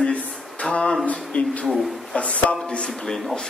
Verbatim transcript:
is turned into a sub-discipline of